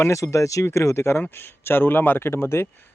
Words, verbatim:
सुद्धा याची विक्री होते, कारण चारूला मार्केटमध्ये